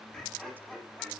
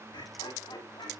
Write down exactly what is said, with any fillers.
(no speech)